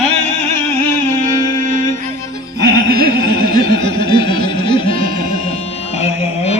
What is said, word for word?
(no speech)